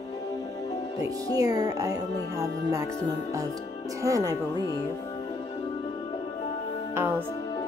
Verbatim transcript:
But here I only have a maximum of ten, I believe. I'll